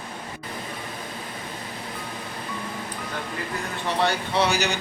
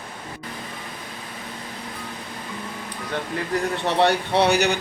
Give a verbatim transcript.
Plate দিয়ে সবাই খাওয়া হয়ে যাবে।